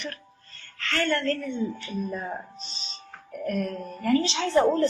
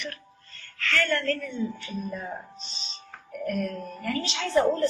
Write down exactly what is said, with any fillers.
حالة من ال يعني مش عايزة أقول